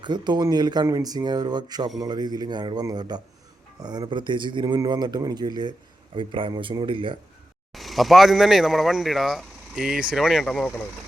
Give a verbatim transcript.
എനിക്ക് തോന്നിയാൽ കൺവിൻസിങ് ആയ ഒരു വർക്ക്ഷോപ്പ് എന്നുള്ള രീതിയിൽ ഞാനിവിടെ വന്നത് കേട്ടോ. അങ്ങനെ പ്രത്യേകിച്ച് ഇതിന് മുന്നേ വന്നിട്ടും എനിക്ക് വലിയ അഭിപ്രായ മോശമൊന്നും ഇവിടെ ഇല്ല. അപ്പോൾ ആദ്യം തന്നെ നമ്മുടെ വണ്ടിയുടെ എ സിയുടെ പണിയാട്ടോ നോക്കണത്.